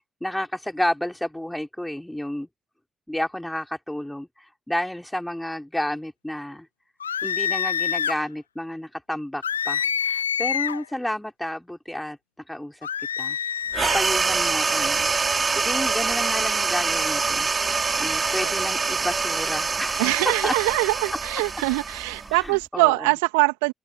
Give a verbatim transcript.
nakakasagabal sa buhay ko, eh, yung hindi ako nakakatulog dahil sa mga gamit na hindi na nga ginagamit, mga nakatambak pa. Pero salamat, ah, buti at nakausap kita. Napayuhan mo ako. Sige, gano'n na nga lang ang gagawin ko. Hmm, puwede ng ibasura. Tapos po, ah, Oo. sa kwarto